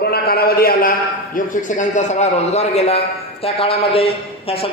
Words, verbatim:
Corona कालावधी आला, योग शिक्षकांचा सगळा रोजगार गेला. त्या काळामध्ये ह्या